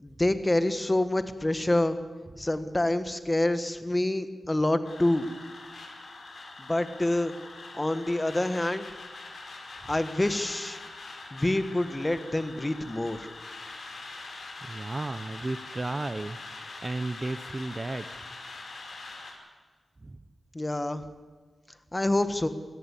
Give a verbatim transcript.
They carry so much pressure, sometimes scares me a lot too. But uh, on the other hand, I wish we could let them breathe more. Yeah, we try and they feel that. Yeah, I hope so.